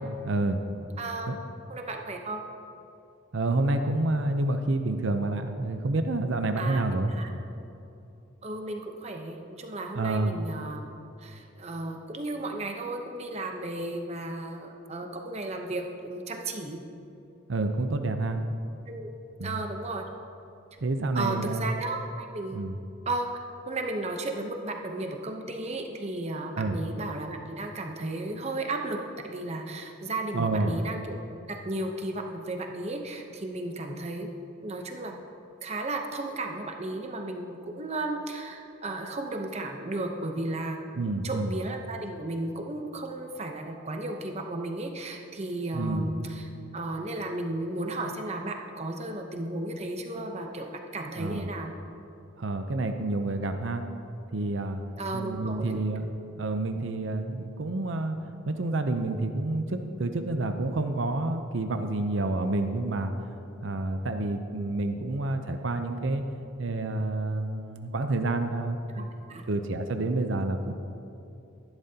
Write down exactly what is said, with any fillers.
Ừ, À, hôm nay bạn khỏe không? ờ, hôm nay cũng, a, như mọi khi bình thường bạn ạ. Ờ, không biết, a, dạo này bạn thế À, nào vậy rồi? hả? Ừ, mình cũng khỏe. Nói chung là hôm nay Ờ, mình, ờ, ờ, cũng như mọi ngày thôi, cũng đi làm về và, ờ, có một ngày làm việc, ừm, chăm chỉ. ừ, cũng tốt đẹp ha. Ừm, Ừm, ờ, đúng rồi. thế dạo Ờ, này, thực à ra nhá, hôm nay mình ừm, ơ, hôm nay mình nói chuyện với một bạn đồng nghiệp ở công ty ấy, thì, ờ, bạn ừ, ấy bảo là bạn ấy đang cảm thấy hơi áp lực, tại vì là gia đình của bạn ồ, ấy đang, kiểu, đặt nhiều kỳ vọng về bạn ấy ấy. Thì mình cảm thấy nói chung là khá là thông cảm cho bạn ấy, nhưng mà mình cũng, ưm, ờ, không đồng cảm được, bởi vì là ừm, trộm ừm, vía là gia đình của mình cũng không phải là đặt quá nhiều kỳ vọng vào mình ấy. Thì, ừm. ờm, ờ, nên là mình muốn hỏi xem là bạn có rơi vào tình huống như thế chưa? Và, kiểu, bạn cảm thấy như thế Ờ, nào? ờ, cái này cũng nhiều người gặp ha. Thì, à, Ờ, đúng mình rồi. thì, ờ, ờ, mình thì, ờ, cũng, a nói chung gia đình mình thì cũng trước từ trước đến giờ cũng không có kỳ vọng gì nhiều ở mình, nhưng mà, à, tại vì, mình cũng, a, trải qua những cái, ê, a, quãng thời gian, a, ừm, từ trẻ cho đến bây giờ là cũng